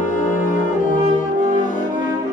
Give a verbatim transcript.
(no speech)